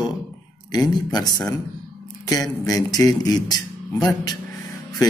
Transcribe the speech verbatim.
So any person can maintain it, but